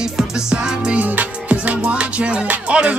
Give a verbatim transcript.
from beside me, cause I want you.